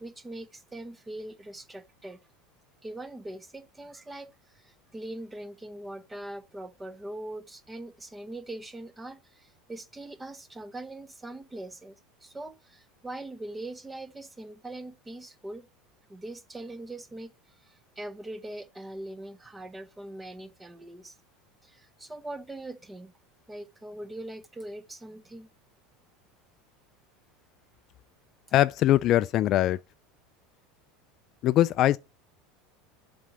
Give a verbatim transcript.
which makes them feel restricted. Even basic things like clean drinking water, proper roads, and sanitation are still a struggle in some places. So, while village life is simple and peaceful, these challenges make everyday uh, living harder for many families. So, what do you think? Like, uh, would you like to add something? Absolutely, you are saying right. Because I